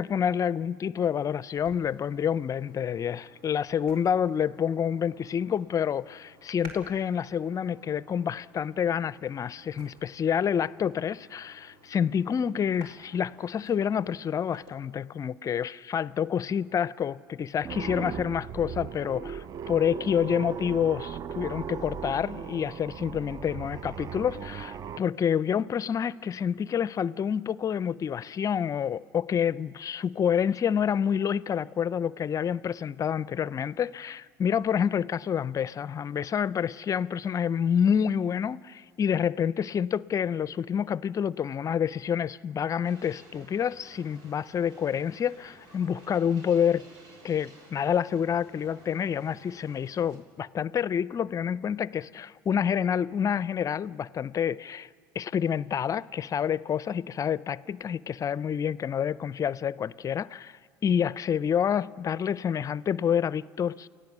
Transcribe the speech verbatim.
ponerle algún tipo de valoración, le pondría un veinte de diez. La segunda le pongo un veinticinco, pero siento que en la segunda me quedé con bastante ganas de más. En especial el acto tres, sentí como que si las cosas se hubieran apresurado bastante, como que faltó cositas, como que quizás quisieron hacer más cosas, pero por X o Y motivos tuvieron que cortar y hacer simplemente nueve capítulos. Porque hubieron personajes que sentí que les faltó un poco de motivación o, o que su coherencia no era muy lógica de acuerdo a lo que ya habían presentado anteriormente. Mira, por ejemplo, el caso de Ambessa. Ambessa me parecía un personaje muy bueno y de repente siento que en los últimos capítulos tomó unas decisiones vagamente estúpidas, sin base de coherencia, en busca de un poder que nada le aseguraba que le iba a tener, y aún así se me hizo bastante ridículo teniendo en cuenta que es una general, una general bastante experimentada, que sabe de cosas y que sabe de tácticas y que sabe muy bien que no debe confiarse de cualquiera, y accedió a darle semejante poder a Víctor